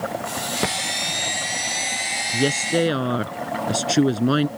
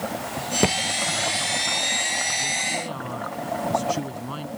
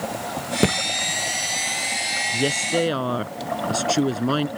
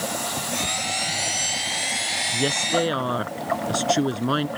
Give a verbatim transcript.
Yes, they are. As true as mine.